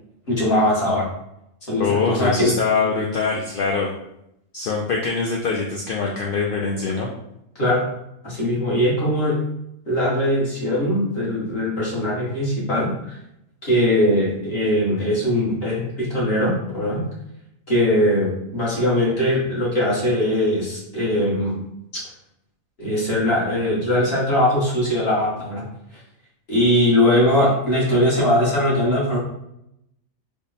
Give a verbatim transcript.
mucho más abajo. Solo esa Oh, cosa eso que, está brutal, claro. Son pequeños detallitos que marcan la diferencia, ¿no? claro, así mismo. Y es como la redención del, del personaje principal, que eh, es un es pistolero, ¿verdad? Que básicamente lo que hace es, eh, es ser la- eh, realizar el trabajo sucio de la banda, ¿verdad? Y luego la historia se va desarrollando de forma